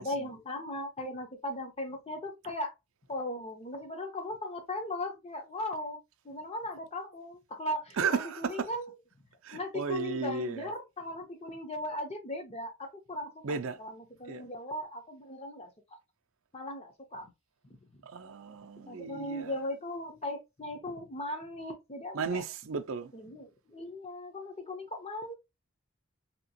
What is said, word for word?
Ya yang sama kayak nasi Padang, famous-nya tuh kayak, wow, nasi Padang kamu sangat famous, kayak wow, di mana-mana ada kamu. Kalau nasi kuning kan, nasi oh, kuning iya. Banjar sama nasi kuning Jawa aja beda. Aku kurang suka. Beda. Kalau nasi kuning yeah. Jawa, aku beneran nggak suka, malah nggak suka. Oh, nasi kuning iya. Jawa itu taste-nya itu manis, jadi manis kayak, betul. Iya, kok nasi kuning kok manis?